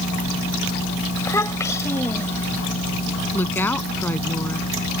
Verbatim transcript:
Puppy. Look out, cried Nora.